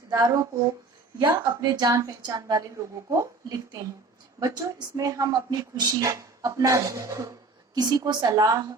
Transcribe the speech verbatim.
रिश्तेदारों को या अपने जान पहचान वाले लोगों को लिखते हैं। बच्चों, इसमें हम अपनी खुशी, अपना दुख, किसी को सलाह